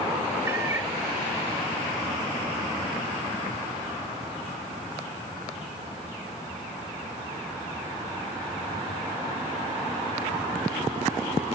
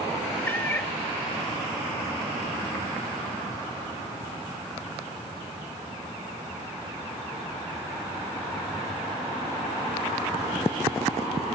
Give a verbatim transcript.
(no speech)